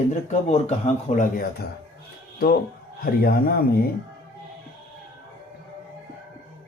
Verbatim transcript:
केंद्र कब और कहाँ खोला गया था? तो हरियाणा में